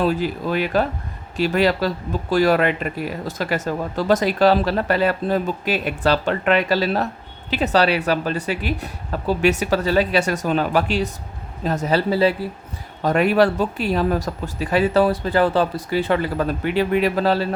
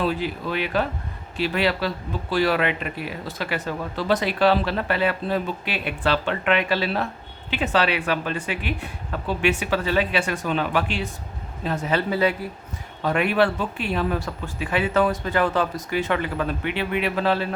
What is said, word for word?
होइएगा कि भाई आपका बुक कोई और राइटर की है, उसका कैसे होगा। तो बस एक काम करना, पहले अपने बुक के एग्जाम्पल ट्राई कर लेना, ठीक है, सारे एग्जाम्पल, जिससे कि आपको बेसिक पता चला कि कैसे कैसे होना, बाकी इस यहाँ से हेल्प मिलेगी। और रही बात बुक की, यहाँ मैं सब कुछ दिखाई देता हूँ इस पर, चाहो तो आप स्क्रीनशॉट लेकर बाद में पीडीएफ वीडियो बना लेना।